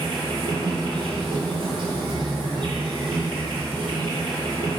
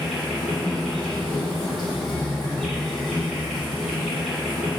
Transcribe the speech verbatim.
(no speech)